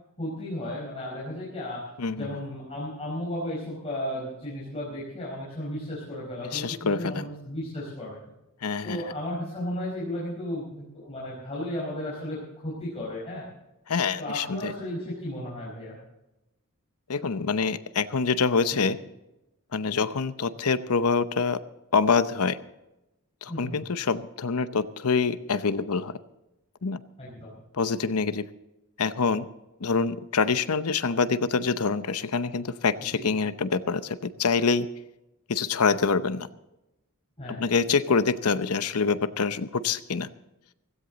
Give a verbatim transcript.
ক্ষতি হয় মানে দেখা যায় কি আ হুম, হুম। যেমন আম আম্মু-বাবা এসব আ জিনিসগুলা দেখে অনেক সময় বিশ্বাস করে ফেলে অথবা বিশ্বাস করে শিক্ষার্থীরা ফেলে। আমার কাছে বিশ্বাস করে। হ্যাঁ, তো হ্যাঁ, হ্যাঁ। আমার কাছে মনে হয় যে এগুলা কিন্তু মানে ভালোই আমাদের আসলে ক্ষতি করে, হ্যাঁ? হ্যাঁ, তো আপনার নিঃসন্দেহে। আসলে এই বিষয়ে কি মনে হয় ভাইয়া? দেখুন মানে এখন যেটা হয়েছে, মানে যখন তথ্যের প্রবাহটা অবাধ হয়, তখন হুম, হুম। কিন্তু সব ধরনের তথ্যই এভেইলেবল হয়। তাই না? একদম। Positive, negative. এখন ধরুন ট্র্যাডিশনাল যে সাংবাদিকতার যে ধরনটা, সেখানে কিন্তু ফ্যাক্ট চেকিং এর একটা ব্যাপার আছে। আপনি চাইলেই কিছু ছড়াইতে পারবেন না। হ্যাঁ, হ্যাঁ। আপনাকে চেক করে দেখতে হবে যে আসলে ব্যাপারটা আস ঘটছে কিনা।